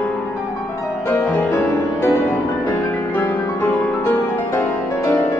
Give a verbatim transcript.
(no speech)